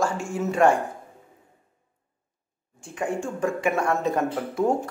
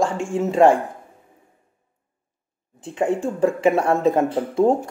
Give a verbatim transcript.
telah diindrai. Jika itu berkenaan dengan bentuk,